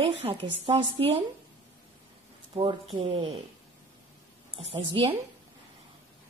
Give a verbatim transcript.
Deja que estás bien porque estáis bien